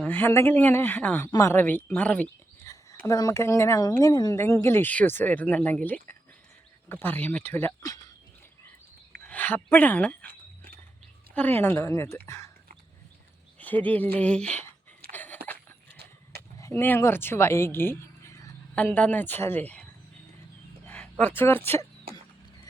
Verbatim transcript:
എന്തെങ്കിലും ഇങ്ങനെ ആ മറവി മറവി അപ്പോൾ നമുക്ക് എങ്ങനെ അങ്ങനെ എന്തെങ്കിലും ഇഷ്യൂസ് വരുന്നുണ്ടെങ്കിൽ നമുക്ക് പറയാൻ പറ്റില്ല. അപ്പോഴാണ് പറയണം തോന്നിയത്. ശരിയല്ലേ? ഇന്ന് ഞാൻ കുറച്ച് വൈകി. എന്താണെന്ന് വെച്ചാൽ കുറച്ച് കുറച്ച്